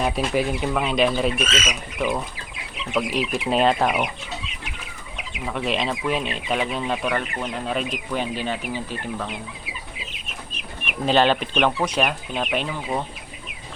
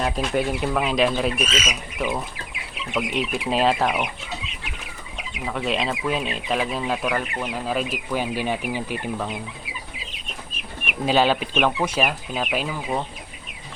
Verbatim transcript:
natin pwedeng timbangin dahil na-reject ito. Ito oh, napag-ipit na yata oh. Nakagaya na po yan eh, talagang natural po na na-reject po yan, hindi natin yung titimbangin. Nilalapit ko lang po siya, pinapainom ko.